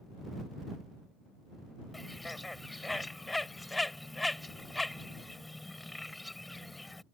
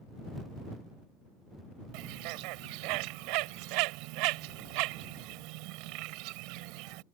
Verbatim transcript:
(no speech)